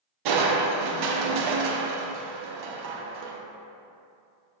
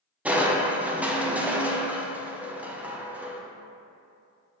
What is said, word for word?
(no speech)